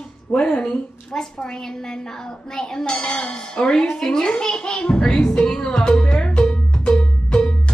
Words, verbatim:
What, honey? Whispering in my mouth, my in my nose. Oh, are you singing? Are you singing along there?